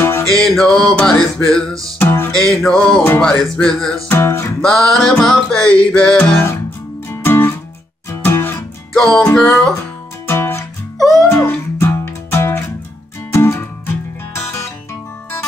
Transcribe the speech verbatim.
Ain't nobody's business, ain't nobody's business. Mine and my baby. Go on, girl. Ooh.